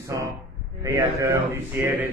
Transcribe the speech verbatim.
Hayat giudiziere